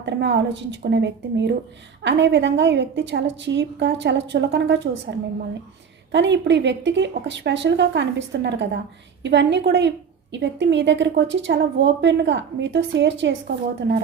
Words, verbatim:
మాత్రమే ఆలోచించుకునే వ్యక్తి మీరు అనే విధంగా ఈ వ్యక్తి చాలా చీప్గా చాలా చులకనగా చూశారు మిమ్మల్ని. కానీ ఇప్పుడు ఈ వ్యక్తికి ఒక స్పెషల్గా కనిపిస్తున్నారు కదా, ఇవన్నీ కూడా ఈ వ్యక్తి మీ దగ్గరికి వచ్చి చాలా ఓపెన్గా మీతో షేర్ చేసుకోబోతున్నారు.